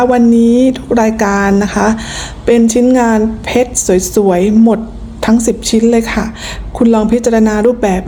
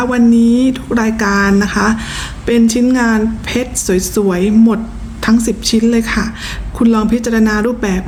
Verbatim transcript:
วันนี้ทุกรายการนะคะเป็นชิ้นงานเพชรสวยๆหมดทั้งสิบชิ้นเลยค่ะคุณลองพิจารณารูปแบบ